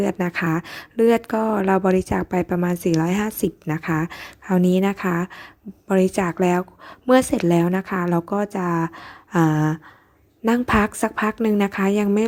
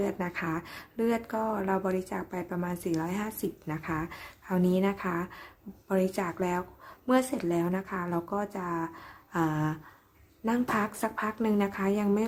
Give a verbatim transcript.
เลือดนะคะเลือดก็เราบริจาคไปประมาณสี่ร้อยห้าสิบนะคะคราวนี้นะคะบริจาคแล้วเมื่อเสร็จแล้วนะคะเราก็จะนั่งพักสักพักหนึ่งนะคะยังไม่